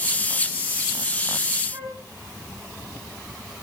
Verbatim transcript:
(no speech)